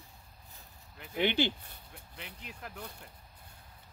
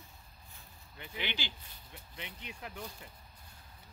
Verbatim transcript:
वैसे एटी वेंकी इसका दोस्त है।